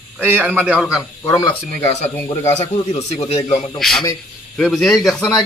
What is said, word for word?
এই আনমা দেওয়া হল কান গরম লাগছে মুই গা চা ধুম করে গা চা কুরুতি রসি কোথায় একদম একদম ঘামে তুই বুঝি এই দেখছ না